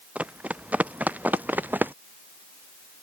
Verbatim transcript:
(no speech)